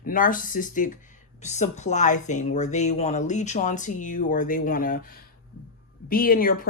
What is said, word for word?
narcissistic supply thing where they want to leech onto you, or they want to be in your